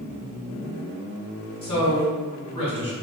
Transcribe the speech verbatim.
So, rest assured.